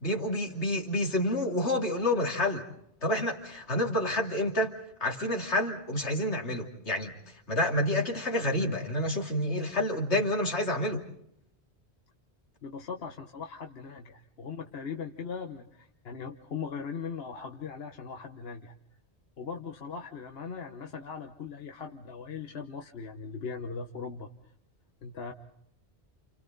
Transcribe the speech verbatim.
بيبقوا بي بي بيذموه وهو بيقول لهم الحل. طب احنا هنفضل لحد امتى عارفين الحل ومش عايزين نعمله؟ يعني ما ده ما دي اكيد حاجه غريبه ان انا اشوف ان ايه الحل قدامي وانا مش عايز اعمله. ببساطه عشان صلاح حد ناجح، وهم تقريبا كده يعني هم غيرانين منه او حاقدين عليه عشان هو حد ناجح. وبرضه صلاح للامانه يعني مثل اعلى لكل اي حد او اي شاب مصري يعني اللي بيعمل ده في اوروبا. انت